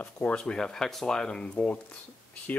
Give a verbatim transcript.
Of course, we have Hexalite on both heels.